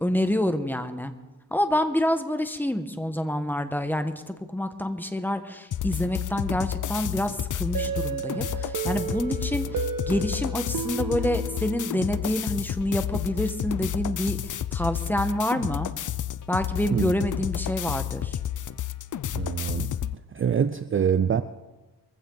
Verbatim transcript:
öneriyorum yani. Ama ben biraz böyle şeyim son zamanlarda, yani kitap okumaktan, bir şeyler izlemekten gerçekten biraz sıkılmış durumdayım. Yani bunun için gelişim açısında böyle senin denediğin, hani şunu yapabilirsin dediğin bir tavsiyen var mı? Belki benim göremediğim bir şey vardır. Evet, e, ben